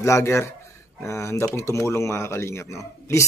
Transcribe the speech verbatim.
vlogger na handa pong tumulong mga kalingap, no? Please